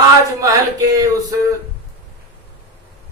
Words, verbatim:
ताजमहल के उस